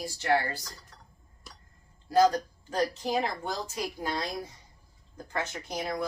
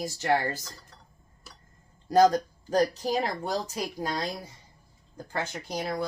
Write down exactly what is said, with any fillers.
these jars. Now the, the canner will take nine, the pressure canner will.